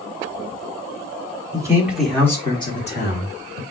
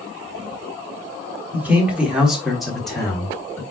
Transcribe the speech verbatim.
He came to the outskirts of a town, but